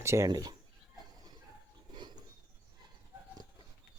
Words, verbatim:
చేయండి.